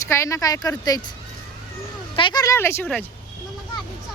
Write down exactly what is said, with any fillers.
काय ना काय करतेच. काय करायला लागलाय शिवराज?